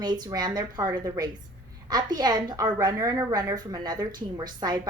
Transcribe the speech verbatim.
Mates ran their part of the race. At the end, our runner and a runner from another team were side by